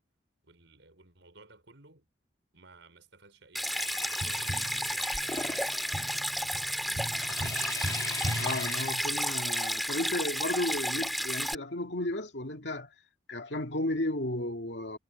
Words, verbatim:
وال- والموضوع ده كله ما ما استفادش اي حاجه. اه يعني هو فيلم. طب انت برضه ليك يعني انت الافلام الكوميدي بس، ولا انت كافلام كوميدي و...